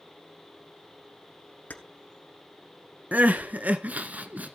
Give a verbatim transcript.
(no speech)